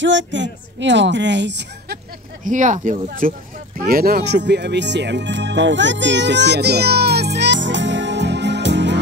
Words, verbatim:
Ļoti citreiz. Jā. Tilcu. Pienākšu pie visiem. Konfektītes iedot.